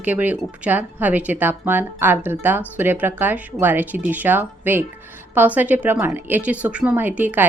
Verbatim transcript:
वेळी उपचार, हवेचे तापमान, आर्द्रता, सूर्यप्रकाश, वाऱ्याची दिशा, वेग, पावसाचे प्रमाण याची सूक्ष्म माहिती काय